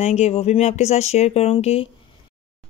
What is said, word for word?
आएंगे वो भी मैं आपके साथ शेयर करूँगी।